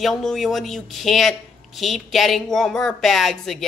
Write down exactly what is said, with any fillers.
the only one you can't keep getting Walmart bags again.